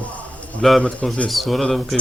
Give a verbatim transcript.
لا ما تكون فيه الصورة دابا.